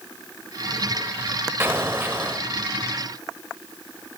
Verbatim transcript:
(no speech)